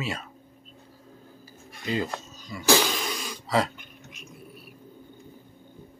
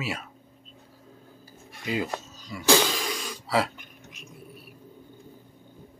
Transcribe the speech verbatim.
mia. Io. Mm. Eh.